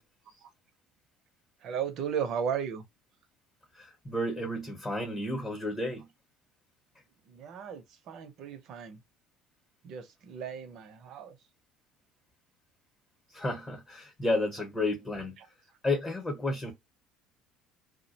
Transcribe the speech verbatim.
Hello, Tulio. How are you? Very everything fine. And you? How's your day? Yeah, it's fine, pretty fine. Just lay in my house. Yeah, that's a great plan. I, I have a question.